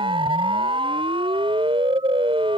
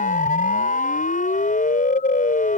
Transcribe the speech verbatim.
(no speech)